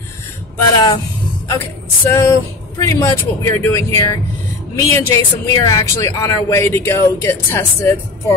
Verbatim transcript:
But, uh, okay, so pretty much what we are doing here, me and Jason, we are actually on our way to go get tested for